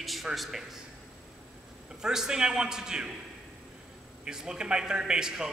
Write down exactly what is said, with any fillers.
reach first base. The first thing I want to do is look at my third base coach